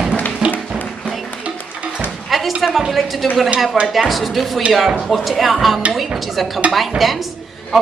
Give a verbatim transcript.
Thank you. At this time, I would like to do, we're going to have our dancers do for you our, our Amui, which is a combined dance.